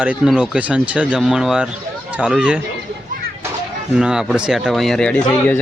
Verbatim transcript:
આ રીતનું લોકેશન છે, જમણવાર ચાલુ છે ને આપણો સેટઅપ અહીંયા રેડી થઈ ગયો છે।